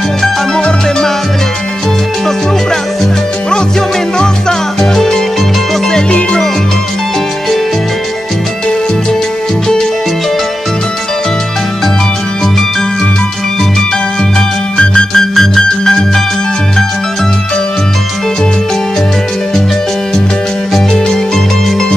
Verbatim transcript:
amor de madre, no sufras. Rocio Mendoza, Joselino.